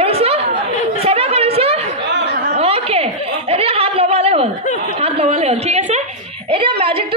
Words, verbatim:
সবে কৰিছো ওকে এতিয়া হাত লবালে হল হাত লবালে হল ঠিক আছে এতিয়া ম্যাজিক